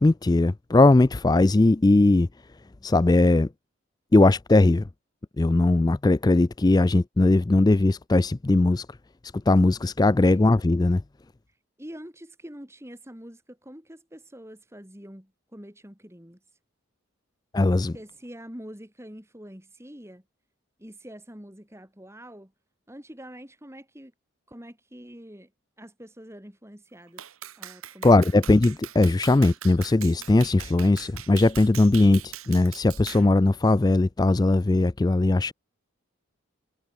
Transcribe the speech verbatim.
Mentira. Provavelmente faz e, e sabe, é, eu acho terrível. Eu não, não acre- acredito que a gente não, deve- não devia escutar esse tipo de música. Escutar músicas que agregam a vida, né? E antes que não tinha essa música, como que as pessoas faziam, cometiam crimes? Elas. Porque se a música influencia e se essa música é atual, antigamente como é que como é que as pessoas eram influenciadas a Claro, cometer depende, crimes? de- é justamente, nem você disse, tem essa influência, mas depende do ambiente, né? Se a pessoa mora na favela e tal, ela vê aquilo ali, acha